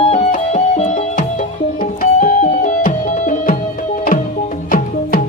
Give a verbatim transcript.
(no speech)